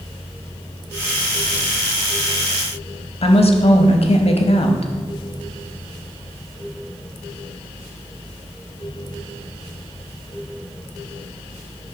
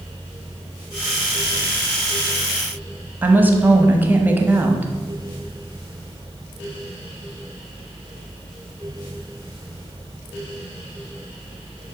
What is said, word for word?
I must own I can't make it out.